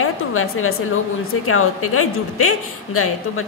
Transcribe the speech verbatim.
तो वैसे वैसे लोग उनसे क्या होते गए, जुड़ते गए। तो